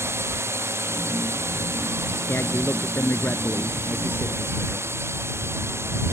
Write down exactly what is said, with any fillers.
Dad, you look at them regretfully as you sit this with her.